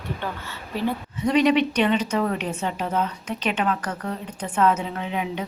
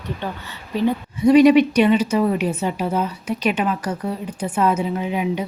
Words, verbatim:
കേട്ടോ. പിന്നെ അത് പിന്നെ പിറ്റേന്ന് എടുത്ത വീഡിയോസ് കേട്ടോ. അതാ ഇതൊക്കെ കേട്ടോ മക്കൾക്ക് എടുത്ത സാധനങ്ങൾ. രണ്ട്